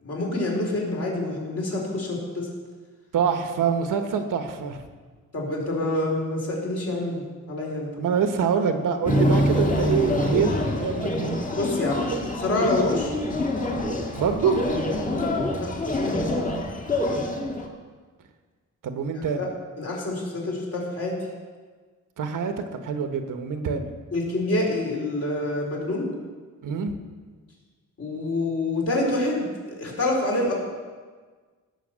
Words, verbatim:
ما ممكن يعملوا فيلم عادي والناس هتخش تتبسط. تحفه، مسلسل تحفه. طب انت ما ما سالتنيش يعني عليا انت. ما انا لسه هقول لك بقى، قول لي بقى كده انت ايه. بص يا عم بصراحه برضه. طب ومين تاني؟ من احسن المسلسلات اللي شفتها في حياتي. في حياتك؟ طب حلوه جدا. ومين تاني؟ الكيميائي المجنون. امم وتالت واحد اختلف عليه الأ-